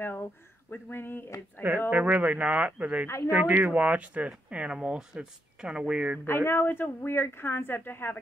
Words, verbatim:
well with Winnie. It's I know they're really not, but they they do watch the animals. It's kind of weird. But I know it's a weird concept to have a